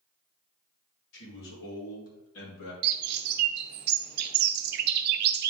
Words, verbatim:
She was old and bent.